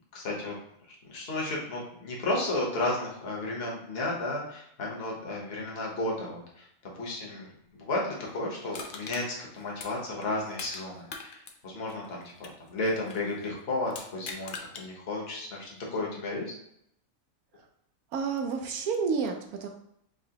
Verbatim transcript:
Кстати, вот ш что насчет, ну, не просто вот разных, а, времен дня, да, а именно вот, э, времена года? Вот, допустим, бывает ли такое, что вот меняется как-то мотивация в разные сезоны? Возможно, там, типа, там, летом бегать легко, а, типа, зимой как-то не хочется. Что такое у тебя есть? А, вообще нет,